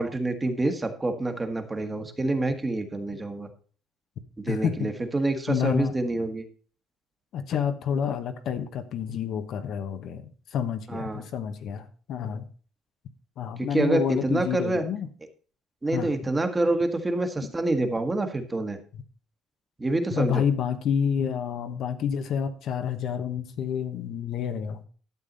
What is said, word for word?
Alternative base सबको अपना करना पड़ेगा, उसके लिए मैं क्यों ये करने जाऊंगा देने के लिए, फिर तो एक्स्ट्रा ना सर्विस ना, देनी होगी। अच्छा आप थोड़ा अलग टाइप का पीजी वो कर रहे होगे। समझ गया मैं, हाँ, समझ गया। हाँ हाँ, क्योंकि मैंने वो अगर वाले इतना पीजी कर रहे देखे ना। हैं, नहीं तो हाँ इतना करोगे तो फिर मैं सस्ता नहीं दे पाऊंगा ना फिर तो उन्हें, ये भी तो और समझो। भाई बाकी आ, बाकी जैसे आप चार हजार उनसे ले रहे हो,